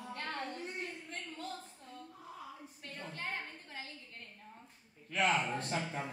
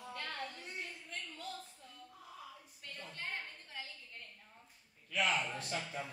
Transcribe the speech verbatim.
Hermoso. Pero claramente con alguien que querés, ¿no? Claro, exactamente.